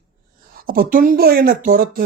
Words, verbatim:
அப்ப துன்பம் என்ன துரத்து